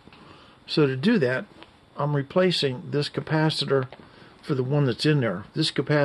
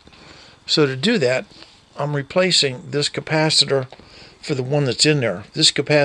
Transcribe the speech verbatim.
So to do that, I'm replacing this capacitor for the one that's in there. This capacitor